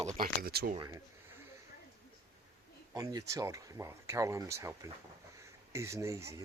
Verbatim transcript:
at the back of the touring, on your Todd, well, Carol M's helping, isn't easy.